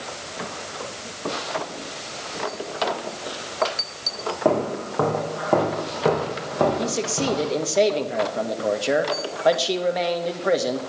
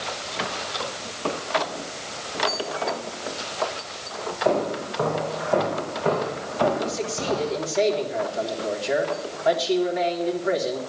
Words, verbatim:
He succeeded in saving her from the torture, but she remained in prison